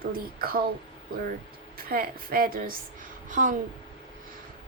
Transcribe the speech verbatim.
colored fe feathers hung